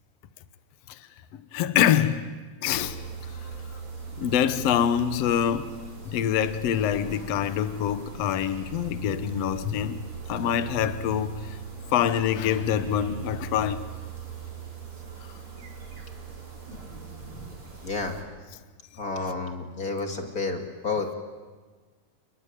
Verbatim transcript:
That sounds uh, exactly like the kind of book I enjoy getting lost in. I might have to finally give that one a try. Yeah, um, it was a bit of both.